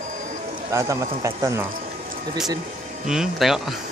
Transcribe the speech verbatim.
Ada macam pattern loh. Dapetin. Hmm, tengok.